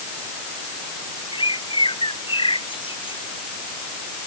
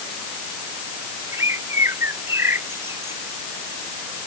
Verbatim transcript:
(no speech)